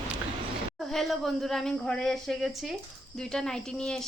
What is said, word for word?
Hello বন্ধুরা, আমি ঘরে এসে গেছি। দুইটা নাইটি নিয়ে